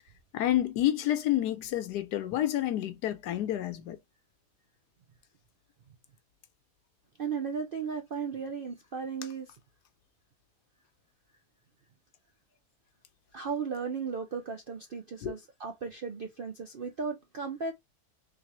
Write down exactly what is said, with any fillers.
And each lesson makes us little wiser and little kinder as well. And another thing I find really inspiring is how learning local customs teaches us appreciate differences without compare